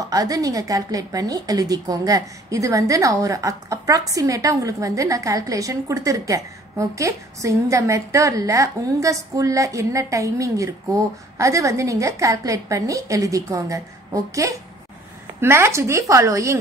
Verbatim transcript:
அதை நீங்க கால்குலேட் பண்ணி எழுதிக்கோங்க. இது வந்து நான் ஒரு அப்ராக்சிமேட்டா உங்களுக்கு வந்து நான் கால்குலேஷன் கொடுத்துருக்கேன். ஓகே, ஸோ இந்த மெத்தட்ல உங்க ஸ்கூல்ல என்ன டைமிங் இருக்கோ அது வந்து நீங்க கால்குலேட் பண்ணி எழுதிக்கோங்க. Okay, match the following.